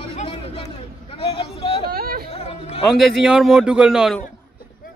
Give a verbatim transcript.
Onge Junior moo dugal noonu